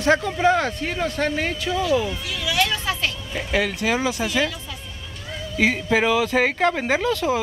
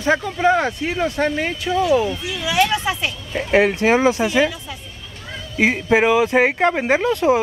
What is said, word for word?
¿Se ha comprado así? ¿Los han hecho? Sí, él los hace. ¿El señor los hace? Sí, él los hace. ¿Y, pero se dedica a venderlos o...?